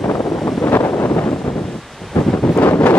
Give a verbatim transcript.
(no speech)